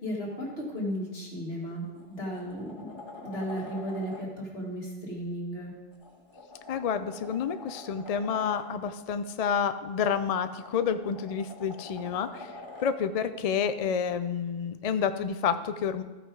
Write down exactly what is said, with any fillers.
Il rapporto con il cinema dal dall'arrivo delle piattaforme streaming. Eh guarda, secondo me questo è un tema abbastanza drammatico dal punto di vista del cinema, proprio perché, ehm, è un dato di fatto che orm